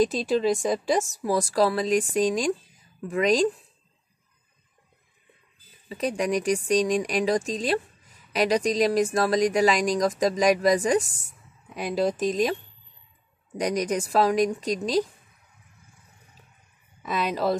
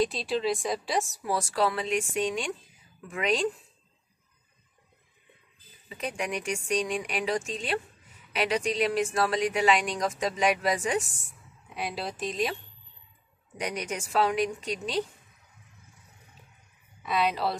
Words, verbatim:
A T two receptors most commonly seen in brain. Okay, then it is seen in endothelium. Endothelium is normally the lining of the blood vessels. Endothelium. Then it is found in kidney and also